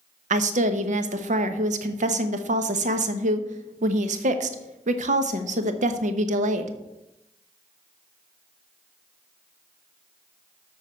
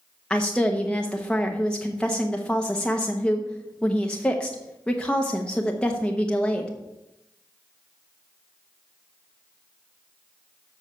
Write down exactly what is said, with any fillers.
I stood even as the friar who is confessing the false assassin who, when he is fixed, recalls him so that death may be delayed.